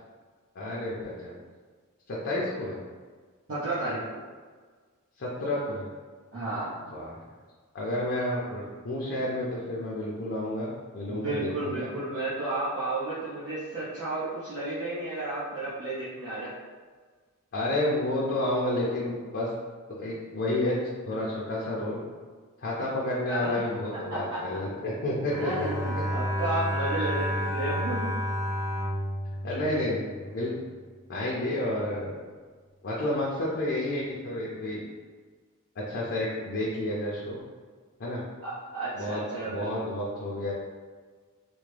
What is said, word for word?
अरे गजब। सत्ताईस को है? सत्रह तारीख। सत्रह को है? हाँ। वाह, अगर मैं हूँ शहर में तो फिर मैं बिल्कुल आऊंगा, मिलूंगा, बिल्कुल देखूंगा। बिल्कुल, मैं तो आप आओगे तो मुझे इससे अच्छा और कुछ लगेगा ही नहीं अगर आप मेरा प्ले देखने आ जाए। अरे वो तो आऊंगा, लेकिन बस तो एक वही है, थोड़ा छोटा सा रोल। खाता पकड़ने वाला भी बहुत बात कर लेते हैं। अब तो आप मजे लेने निकले हो। नहीं नहीं नहीं, बिल्कुल आएंगे। और मतलब मकसद तो यही है कि थोड़ी कोई अच्छा सा एक देख लिया जाए शो, है ना। अ- अच्छा बहुत अच्छा, बहुत बिल्कुल। वक्त हो गया।